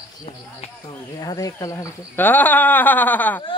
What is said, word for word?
हरे colour के